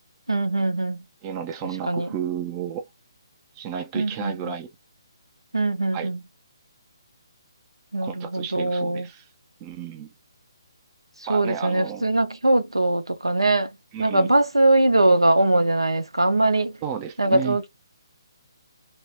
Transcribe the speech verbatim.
うん、うん、うん。っていうので、そんな工確かに。夫をしないといけないうん、ぐらい、うん、うん、はい、うん。な混るほ雑しているそうでど。す。うん。まあね、そうですよね。普あの、通なんか京都とかね、なんかうん、バス移動が主じゃないですか。あんまり、そうですね。なんか東